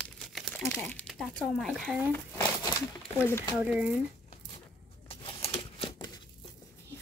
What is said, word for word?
Okay, that's all mine. Okay. Pour the powder in.